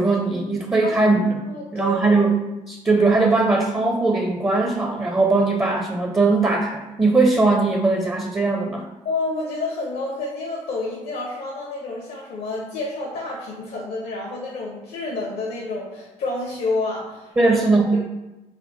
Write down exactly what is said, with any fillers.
说你一推开门，然后他就就比如他就帮你把窗户给你关上，然后帮你把什么灯打开，你会希望你以后的家是这样的吗？哇，我觉得很高科技，因为抖音经常刷到那种像什么介绍大平层的那，然后那种智能的那种装修啊。对，是的，